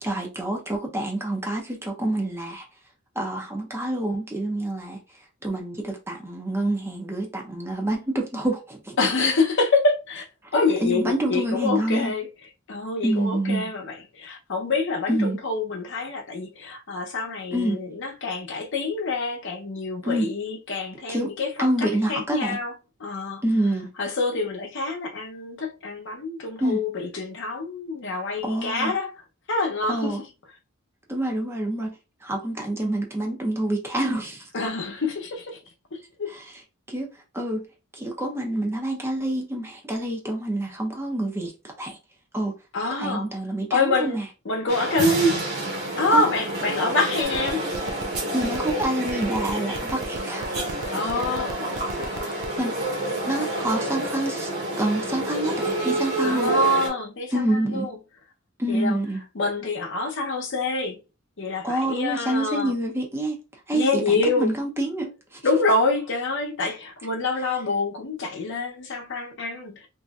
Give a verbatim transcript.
Trời, chỗ chỗ của bạn còn có chứ chỗ của mình là, ờ, hổng có luôn, kiểu như là, tụi mình chỉ được tặng ngân hàng gửi tặng, ờ, bánh trung thu. Ơ, vậy Tại vì vậy bánh trung thu vậy ngân cũng hàng ô ngon hơn. kê, ờ, vậy cũng ô kê Ừm. mà bạn. Hổng biết là bánh Trung Ừm. thu mình thấy là tại vì, ờ, sau này Ừm. nó càng cải tiến ra càng nhiều Ừm. vị, càng theo Kiểu, những cái phong ăn cách vị khác ngọt á bạn. nhau. Ờ, Ừm. hồi xưa thì mình lại khá là ăn thích ăn bánh Trung Ừm. thu vị truyền thống, gà quay vi cá Ồ! đó, khá là ngon. Ồ. Đúng rồi, đúng rồi, đúng rồi. Họ cũng tặng cho mình cái bánh Trung thu vi cá luôn. Ờ. Kiểu ừ, kiểu, của mình mình ở bang Cali nhưng mà Cali chỗ mình là không có người Việt á bạn. Ừ, Ờ! toàn toàn là Mỹ Ôi, trắng không mình à. mình cũng ở Cali. Ơ! Ơ! Bạn bạn ở Bắc hay Nam? Mình ở khúc Alameda là ở Bắc. Ờ. Mình nó họ San Fran gần San Fran á, ngay San Fran luôn. Ờ, ngay San Fran Ừm. luôn. Vậy là Ừm. mình thì ở San Jose, vậy là Ồ, phải, đúng rồi, San Jose ơ nhiều người Việt nha. Ê, yeah, vậy bạn cách mình nhiều. có một tiếng à. Đúng rồi, trời ơi, tại mình lâu lâu buồn cũng chạy lên San Fran ăn.